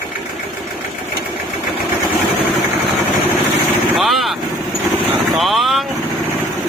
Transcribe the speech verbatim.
พอสอง